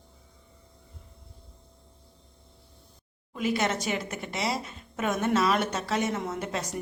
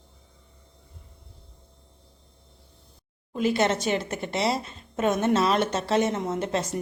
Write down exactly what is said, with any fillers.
புளி கரைச்சி எடுத்துக்கிட்டேன். அப்புறம் வந்து நாலு தக்காளியை நம்ம வந்து பிசைஞ்சு